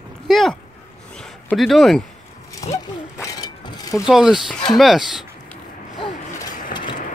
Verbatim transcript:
Yeah. What are you doing? What's all this mess?